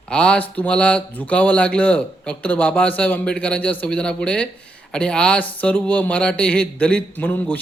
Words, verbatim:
आज तुम्हाला झुकावं लागलं डॉक्टर बाबासाहेब आंबेडकरांच्या संविधानापुढे आणि आज सर्व मराठे हे दलित म्हणून घोषित